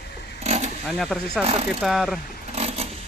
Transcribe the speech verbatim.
Hanya tersisa sekitar